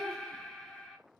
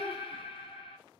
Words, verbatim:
(no speech)